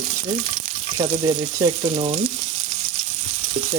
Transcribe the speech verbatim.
সাথে দিয়ে দিচ্ছি একটু নুন, দিচ্ছি